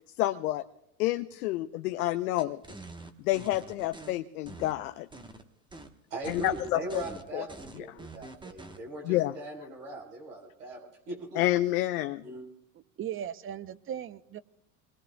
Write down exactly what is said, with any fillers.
somewhat into the unknown. They had to have faith in God. I and that was they were on the battlefield. Yeah. They weren't just yeah. standing around. They were on the battlefield. Amen. Yes, and the thing, the